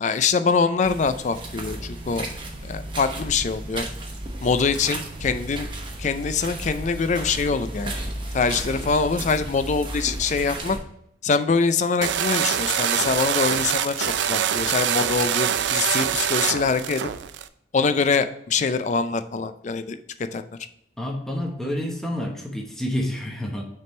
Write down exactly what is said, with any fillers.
Ha, işte bana onlar daha tuhaf geliyor çünkü o e, farklı bir şey oluyor. Moda için kendin, kendi insanın kendine göre bir şey olur yani. Tercihleri falan olur. Sadece moda olduğu için şey yapmak. Sen böyle insanlar hakkında ne düşünüyorsun? Mesela bana da öyle insanlar çok tuhaf geliyor. Sen moda olduğu fiziği, psikolojisiyle hareket edip ona göre bir şeyler alanlar falan yani tüketenler. Abi bana böyle insanlar çok itici geliyor ya.